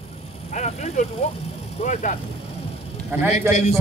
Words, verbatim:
I am going to walk towards that. Can I tell you